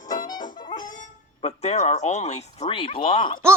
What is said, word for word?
But there are only three blocks. Uh